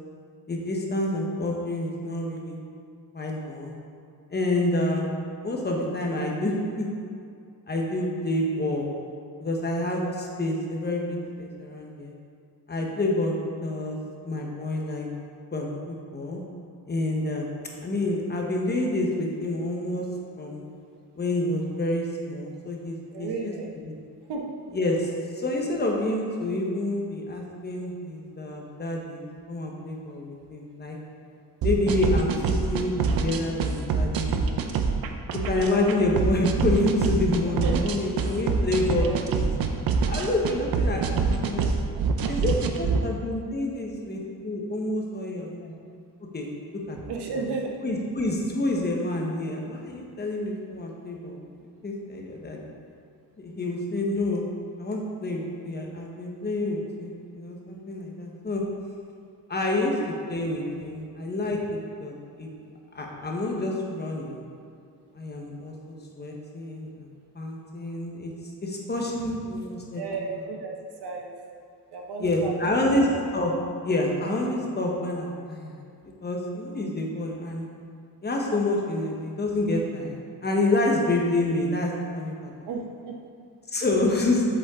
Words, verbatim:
the distance I'm covering is not really quite long. And uh, most of the time I do I do play ball because I have space, a very big space around here. I play ball with uh, my boys like um, football, and uh, I mean I've been doing this with him almost from when he was very small. So he's he's used to it. Yes. So instead of him to even be asking his uh, daddy to come and play ball with him, like maybe I'm sitting together with his daddy. You can imagine a boy going to the mall and mommy, can we play ball please? I was looking at him. Is it because I've been doing this with you almost all your life? Okay, look at me. Who is who is who is a man here? Why are you telling me to come and play ball with you? Please tell your daddy. He will say, no, I want to play with you. I- I've been playing with you, you know, something like that. So I used to play with him. I like it because it, I, I'm not just running. I am also sweating and panting. It's it's touching almost Yeah, every it's good exercise. Your body Yes, I can only stop. Yeah, I only stop when I'm tired because he is the boy and he has so much energy. He doesn't get tired, and he likes dribbling me. That's the funny part. So